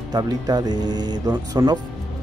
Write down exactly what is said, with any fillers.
tablita de Sonoff